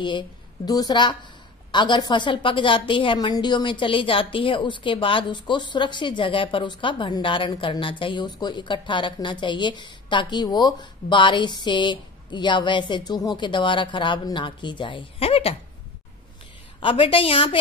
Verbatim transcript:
चाहिए। दूसरा, अगर फसल पक जाती है, मंडियों में चली जाती है, उसके बाद उसको सुरक्षित जगह पर उसका भंडारण करना चाहिए, उसको इकट्ठा रखना चाहिए ताकि वो बारिश से या वैसे चूहों के द्वारा खराब ना की जाए। है बेटा। अब बेटा यहाँ पे